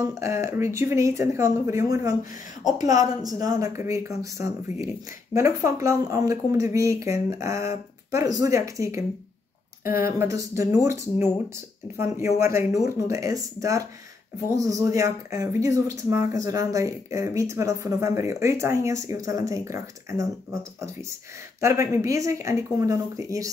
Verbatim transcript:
uh, rejuvenaten, gaan verjongen, gaan opladen, zodat ik er weer kan staan voor jullie. Ik ben ook van plan om de komende weken uh, per zodiacteken, uh, maar dus de Noordnood, van jou waar dat je Noordnode is, daar volgens de zodiac uh, video's over te maken, zodat je uh, weet wat dat voor november je uitdaging is, je talent en je kracht en dan wat advies. Daar ben ik mee bezig en die komen dan ook de eerste